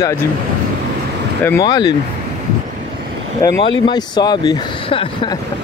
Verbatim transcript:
É mole? É mole, mas sobe.